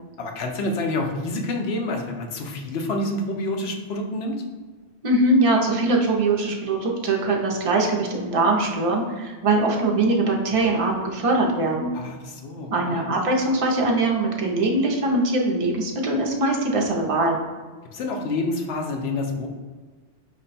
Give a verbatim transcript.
Aber kann es denn jetzt eigentlich auch Risiken geben, also wenn man zu viele von diesen probiotischen Produkten nimmt? Mhm, ja, zu viele probiotische Produkte können das Gleichgewicht im Darm stören, weil oft nur wenige Bakterienarten gefördert werden. Ach so, Eine okay. abwechslungsreiche Ernährung mit gelegentlich fermentierten Lebensmitteln ist meist die bessere Wahl. Gibt es denn auch Lebensphasen, in denen das